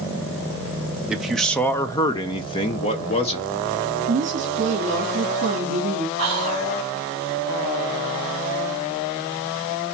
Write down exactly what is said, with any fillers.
If you saw or heard anything, what was it? Missus Blaylock was playing with me.